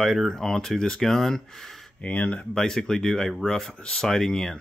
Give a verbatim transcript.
onto this gun and basically do a rough sighting in.